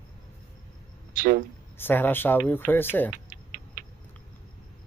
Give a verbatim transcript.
চেহারা স্বাভাবিক হয়েছে?